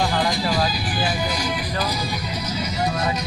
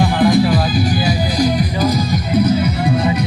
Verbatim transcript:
સાડા છ વાગી ગયા છે.